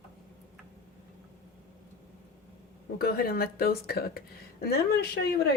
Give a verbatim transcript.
We'll go ahead and let those cook. And then I'm going to show you what I